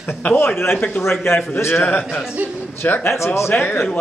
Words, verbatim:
Boy, did I pick the right guy for this yes. job. Check. That's exactly what